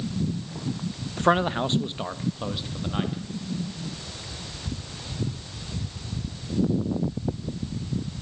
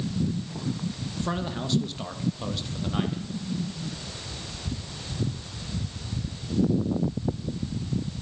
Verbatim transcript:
The front of the house was dark and closed for the night.